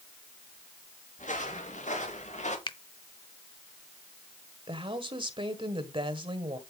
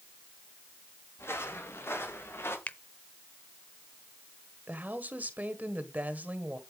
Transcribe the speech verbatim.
The house was bathed in the dazzling